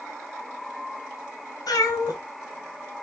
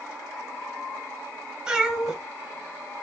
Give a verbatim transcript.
(no speech)